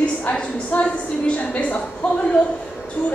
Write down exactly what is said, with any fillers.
This actually size distribution based on power law.